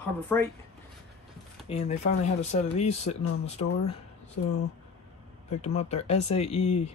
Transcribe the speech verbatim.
Harbor Freight, and they finally had a set of these sitting on the store, so picked them up. They're S A E